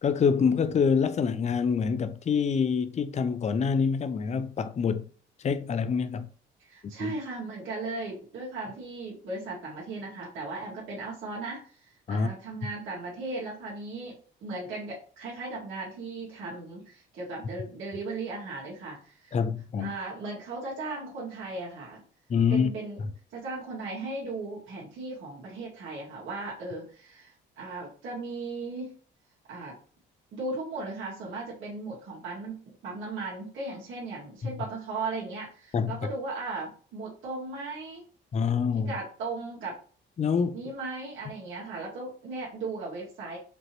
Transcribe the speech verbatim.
ก็คือก็คือลักษณะงานเหมือนกับที่ที่ทำก่อนหน้านี้ไหมครับหมายว่าปักหมุดเช็คอะไรพวกเนี้ยครับอืใช่มค่ะเหมือนกันเลยด้วยความที่บริษัทต่างประเทศนะคะแต่ว่าแอมก็เป็นเอาท์ซอร์นะอ่าอ่าทำงานต่างประเทศแล้วคราวนี้เหมือนกันกับคล้ายๆกับงานที่ทำเกี่ยวกับเดลิเวอรี่อาหารเลยค่ะครับครัอ่าบเหมือนเขาจะจ้างคนไทยอะค่ะอืมเป็นเป็นจะจ้างคนไทยให้ดูแผนที่ของประเทศไทยอะค่ะว่าเอออ่าจะมีอ่าดูทุกหมุดเลยค่ะส่วนมากจะเป็นหมุดของปั๊มปั๊มน้ำมันก็อย่างเช่นอย่างเช่นปตทอะไรอย่างเงี้ย ครับเราครับก็ดูว่าอ่าหมุดตรงไหมอ๋อพิกัดตรงกับแล้ว นี้ไหมอะไรอย่างเงี้ยค่ะแล้วก็แนบดูกับเว็บไซต์